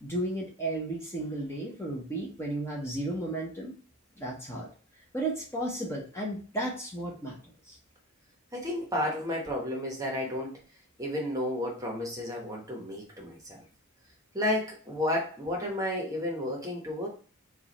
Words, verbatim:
Doing it every single day for a week when you have zero momentum, that's hard. But it's possible, and that's what matters. I think part of my problem is that I don't even know what promises I want to make to myself. Like what what am I even working toward?